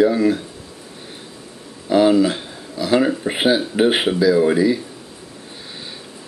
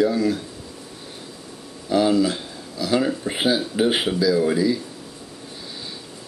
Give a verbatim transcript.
Young on one hundred percent disability